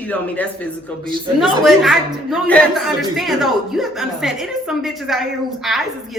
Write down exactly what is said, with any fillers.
cheat on me, that's physical abuse. No, but I no, you have to understand though. You have to understand. No. It is some bitches out here whose eyes is getting